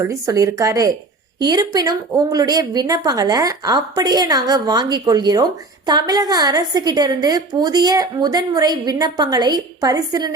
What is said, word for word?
சொல்லி சொல்லியிருக்காரு. இருப்பினும் உங்களுடைய விண்ணப்பங்களை அப்படியே நாங்க வாங்கி கொள்கிறோம். தமிழக அரசு கிட்ட இருந்து புதிய முதன்முறை விண்ணப்பங்களை பரிசீலனை